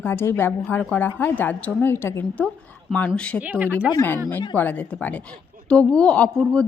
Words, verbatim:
কাজেই ব্যবহার করা হয়, যার জন্য এটা কিন্তু মানুষের তৈরি বা ম্যানমেড বলা যেতে পারে। তবুও অপূর্ব